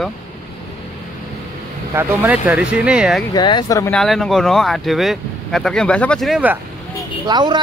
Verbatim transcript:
Satu menit dari sini ya guys, terminalnya nang kono. A D W ngeterke Mbak, siapa jenenge Mbak? Laura.